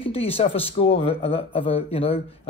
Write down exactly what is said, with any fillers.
can do yourself a score of a, of a, of a you know, a